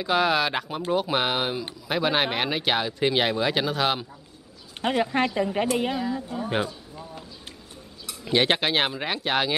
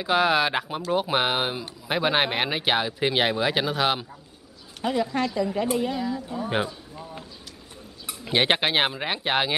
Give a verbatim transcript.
Có đặt mắm ruốc mà mấy bữa nay mẹ nói chờ thêm vài bữa cho nó thơm. Nó được hai tuần trở đi á. Vậy chắc cả nhà mình ráng chờ nghe.